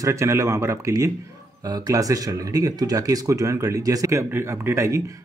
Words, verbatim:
दूसरा चैनल है, वहाँ पर आपके लिए क्लासेस चल रहे हैं, ठीक है। तो जाके इसको ज्वाइन कर लीजिए, जैसे कि अपडेट अपडेट आएगी